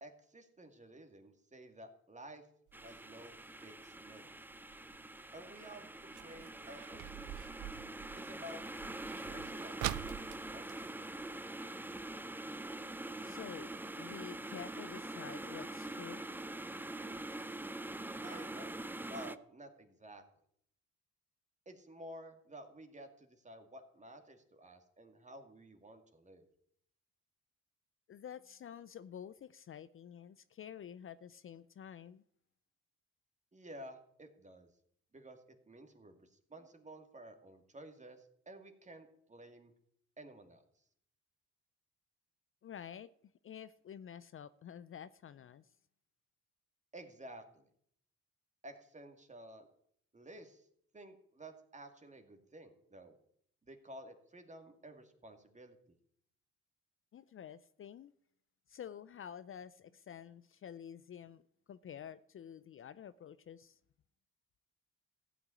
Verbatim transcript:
Existentialism says that life has no fixed meaning, and we have to train ourselves. It's about responsibility. What do you think? So we never decide what's true. Kind of, but not exactly. It's more that we get to decide what matters to us and how we want to live. That sounds both exciting and scary at the same time. Yeah, it does. Because it means we're responsible for our own choices and we can't blame anyone else. Right? If we mess up, that's on us. Exactly. Essentialists think that's actually a good thing, though. They call it freedom and responsibility. Interesting. So, how does essentialism compare to the other approaches?